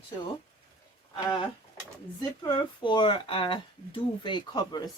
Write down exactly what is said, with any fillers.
to a zipper for a duvet covers.